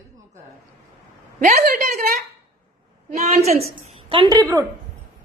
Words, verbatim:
வேற சொல்லிட்டே இருக்கிற நான்சென்ஸ். Country fruit